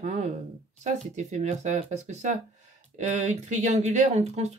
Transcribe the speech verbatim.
Hein, euh, ça, c'est éphémère, ça, parce que ça, euh, une triangulaire, on ne construit